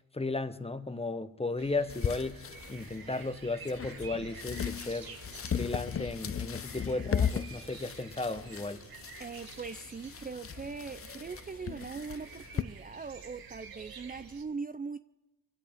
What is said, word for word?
freelance, ¿no? Como podrías igual intentarlo si vas a ir a Portugal y dices de ser freelance en, en ese tipo de trabajos. No sé qué has pensado igual. Eh, pues sí, creo que creo que sería una muy buena oportunidad o, o tal vez una junior muy